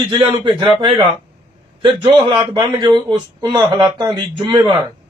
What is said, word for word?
ਜ਼ਿਲ੍ਹਿਆਂ ਨੂੰ ਭੇਜਣਾ ਪਏਗਾ। ਫਿਰ ਜੋ ਹਾਲਾਤ ਬਣਨਗੇ ਉਸ ਉਹਨਾਂ ਹਾਲਾਤਾਂ ਦੀ ਜ਼ਿੰਮੇਵਾਰ